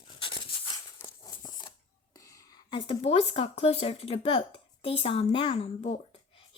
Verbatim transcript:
As the boys got closer to the boat, they saw a man on board.